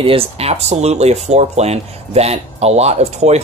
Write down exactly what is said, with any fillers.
It is absolutely a floor plan that a lot of toy